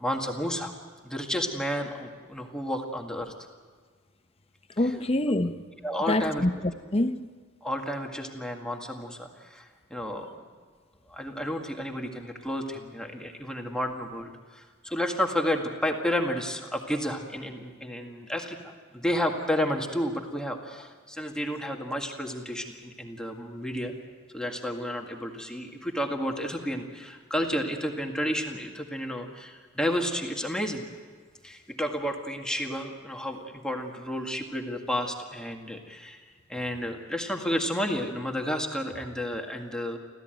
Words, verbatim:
Mansa Musa, the richest man you know, who walked on the earth. Okay, Yeah, all that's time, interesting. all time richest man, Mansa Musa. You know, I don't, I don't think anybody can get close to him. You know, in, in- even in the modern world. So let's not forget the pi- pyramids of Giza in, in, in, in Africa. They have pyramids too, but we have since they don't have the much representation in, in the media, so that's why we are not able to see. If we talk about the Ethiopian culture, Ethiopian tradition, Ethiopian, you know, diversity, it's amazing. We talk about Queen Sheba, you know how important role she played in the past, and and uh, let's not forget Somalia, you know, Madagascar, and the and the